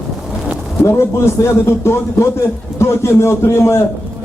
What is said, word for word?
Народ буде стояти тут доти, доти, доки не отримає